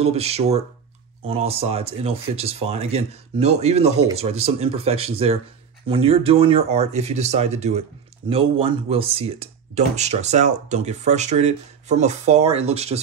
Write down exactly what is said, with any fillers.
a little bit short on all sides, and it'll fit just fine. Again, no, even the holes, right? There's some imperfections there. When you're doing your art, if you decide to do it, no one will see it. Don't stress out. Don't get frustrated. From afar, it looks just